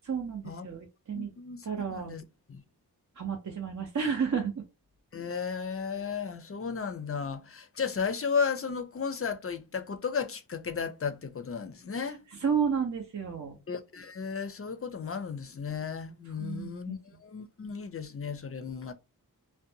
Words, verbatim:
そうなんですあ、よ。行ってみたそうなんら、ですね。ハマってしまいました。ええ、そうなんだ。じゃあ最初はそのコンサート行ったことがきっかけだったっていうことなんですね。そうなんですよ。ええ、そういうこともあるんですね。うそうなんーです。ん、いいですね、それもまた。